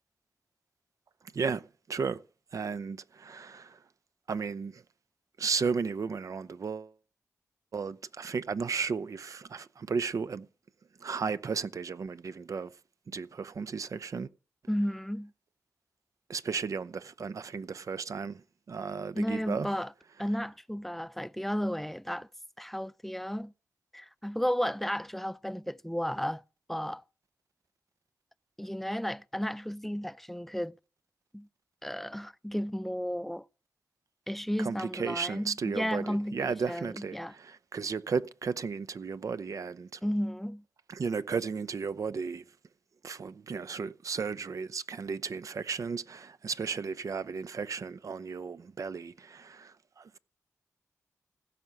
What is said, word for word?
Yeah, true. And I mean, so many women around the world. I think I'm not sure if I'm pretty sure a high percentage of women giving birth do perform C-section, Hmm. especially on the f- on, I think the first time uh, they give No, birth. but a natural birth, like the other way, that's healthier. I forgot what the actual health benefits were, but you know, like an actual C-section could uh, give more issues down the Complications line. to your Yeah, body. Yeah, complications. definitely. Yeah. Because you're cut, cutting into your body and, Hmm. you know, cutting into your body for, you know, through surgeries can lead to infections, especially if you have an infection on your belly.